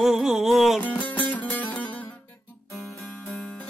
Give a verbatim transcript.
Oh,